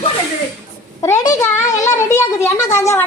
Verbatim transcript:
ரெடிக்கா எல்லாம் ரெடி ஆகுது. என்ன காஞ்சா